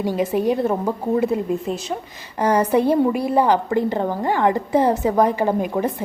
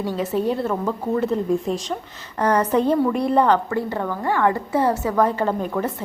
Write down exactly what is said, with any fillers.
நீங்கள் செய்கிறது ரொம்ப கூடுதல் விசேஷம். செய்ய முடியல அப்படின்றவங்க அடுத்த செவ்வாய்க்கிழமை கூட